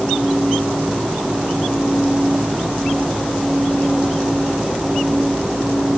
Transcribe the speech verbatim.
(no speech)